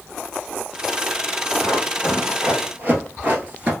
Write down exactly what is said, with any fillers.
(no speech)